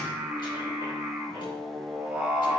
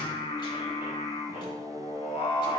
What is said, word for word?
(no speech)